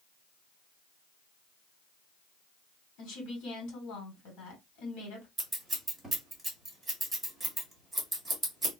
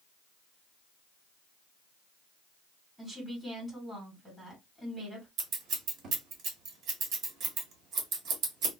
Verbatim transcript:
And she began to long for that and made up